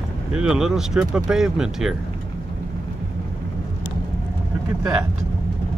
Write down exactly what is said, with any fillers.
Here's a little strip of pavement here. Look at that.